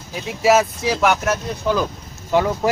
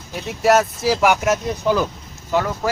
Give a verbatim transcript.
এদিক দিয়ে আসছে বাঁকড়া দিয়ে সলক সলক